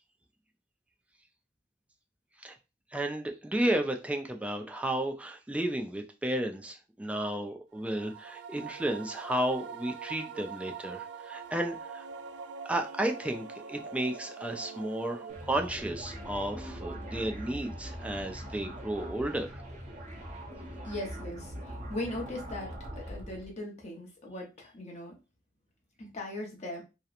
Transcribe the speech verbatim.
And do you ever think about how living with parents now will influence how we treat them later? And I, I think it makes us more conscious of uh, their needs as they grow older. Yes, yes. We notice that uh, the little things, what, you know, tires them,